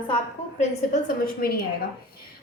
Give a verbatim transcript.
आपको प्रिंसिपल समझ में नहीं आएगा।